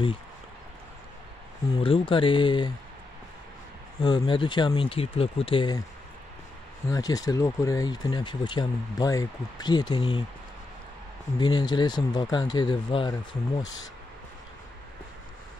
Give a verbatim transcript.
un râu care mi-aduce amintiri plăcute în aceste locuri. Aici veneam și făceam baie cu prietenii, bineînțeles în vacanțe de vară, frumos.